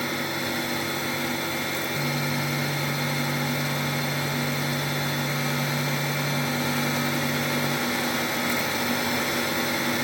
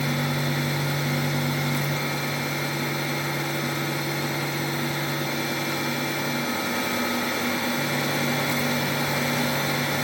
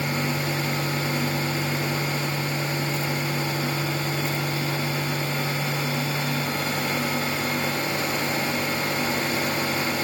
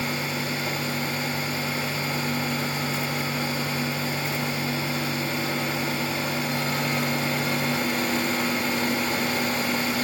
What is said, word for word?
(no speech)